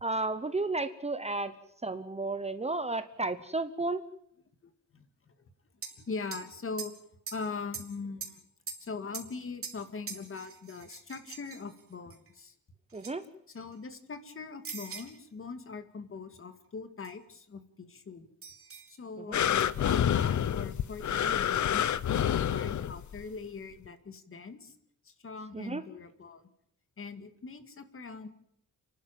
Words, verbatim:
Uh, would you like to add some more, you know, uh, types of bone? Yeah, so um, so I'll be talking about the structure of bones. Mm-hmm. So the structure of bones, bones are composed of two types of tissue. So Mm-hmm. for portable bones, an outer layer that is dense, strong, and Mm-hmm. durable, and it makes up around